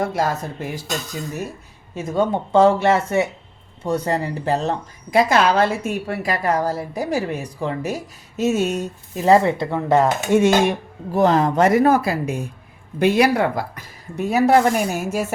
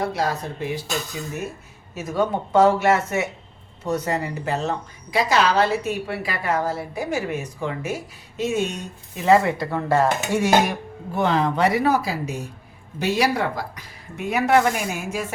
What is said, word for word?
గ్లాసుల పేస్ట్ వచ్చింది. ఇదిగో ముప్పావు గ్లాసే పోసానండి బెల్లం. ఇంకా కావాలి తీపి ఇంకా కావాలంటే మీరు వేసుకోండి. ఇది ఇలా పెట్టకుండా ఇది వరి నూకండి, బియ్యం రవ్వ బియ్యం రవ్వ నేను ఏం చేశాను